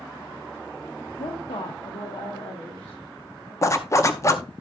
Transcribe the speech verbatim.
Don't talk about our others.